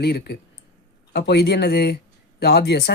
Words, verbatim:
இருக்குது. அப்போ இது என்னது? இது ஆப்வியஸாக